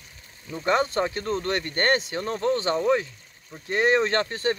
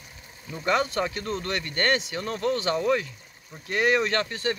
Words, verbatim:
No caso só aqui do, do Evidência, eu não vou usar hoje, porque eu já fiz o